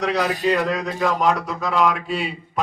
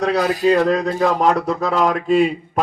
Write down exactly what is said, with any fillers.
గారికి అదేవిధంగా మాడు దుర్గారావు గారికి